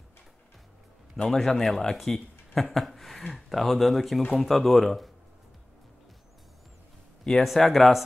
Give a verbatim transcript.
Não na janela, aqui. Tá rodando aqui no computador, ó. E essa é a graça